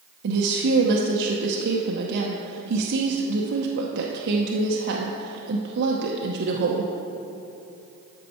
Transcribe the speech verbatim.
In his fear lest it should escape him again, he seized the first book that came to his hand and plugged it into the hole.